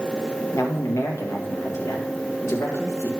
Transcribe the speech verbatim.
namun American Advocacy directly